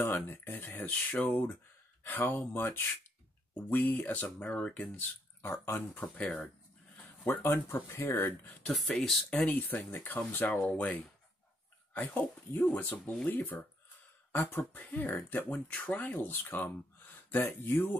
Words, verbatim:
done, it has showed how much we as Americans are unprepared. We're unprepared to face anything that comes our way. I hope you as a believer are prepared that when trials come, that you